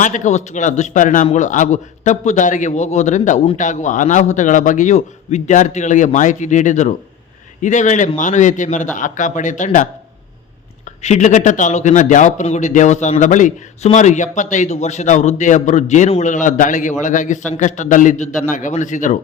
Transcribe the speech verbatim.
ಮಾದಕ ವಸ್ತುಗಳ ದುಷ್ಪರಿಣಾಮಗಳು ಹಾಗೂ ತಪ್ಪು ದಾರಿಗೆ ಹೋಗುವುದರಿಂದ ಉಂಟಾಗುವ ಅನಾಹುತಗಳ ಬಗ್ಗೆಯೂ ವಿದ್ಯಾರ್ಥಿಗಳಿಗೆ ಮಾಹಿತಿ ನೀಡಿದರು. ಇದೇ ವೇಳೆ ಮಾನವೀಯತೆ ಮೆರೆದ ಅಕ್ಕಪಡೆ ತಂಡ ಶಿಡ್ಲಘಟ್ಟ ತಾಲೂಕಿನ ದ್ಯಾವಪ್ಪನಗುಡಿ ದೇವಸ್ಥಾನದ ಬಳಿ ಸುಮಾರು ಎಪ್ಪತ್ತೈದು ವರ್ಷದ ವೃದ್ಧೆಯೊಬ್ಬರು ಜೇನುಹುಳುಗಳ ದಾಳಿಗೆ ಒಳಗಾಗಿ ಸಂಕಷ್ಟದಲ್ಲಿದ್ದುದನ್ನು ಗಮನಿಸಿದರು.